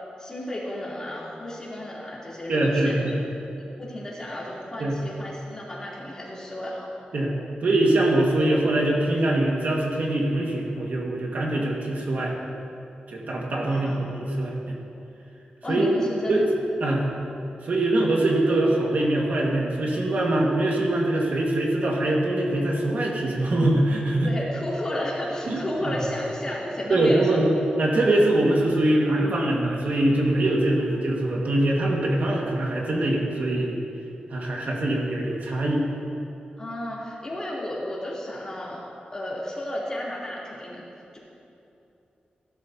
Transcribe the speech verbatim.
心肺功能啊、呼吸功能啊这些，如果是对。你不停地想要就是换对。气换新的话，那肯定还是室外好。对，所以像我所以后来就偏向于只要是天气允许，我就我就干脆就住室外，就大大冬天我就住室外，嗯。所哦，你的以所以是真啊，所以任何事情都有好的一面、坏的一面，所以新冠嘛，没有新冠这个谁谁知道还有冬天可以在室外踢球。对，突破了突破了想象，以前都没对，有想过。我们那特别是我们是属于南方人嘛，所以就没有这种就是说冬天，他们北方人可能还真的有，所以，啊，还还是有有有差异。啊，因为我我就想到，呃，说到加拿大肯定